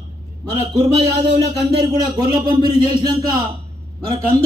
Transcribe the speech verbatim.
మన కుర్మ యాదవులకు అందరు కూడా గొర్రెల పంపిణీ చేసినాక మన